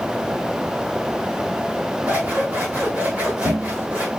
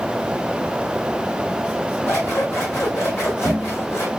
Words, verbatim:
(no speech)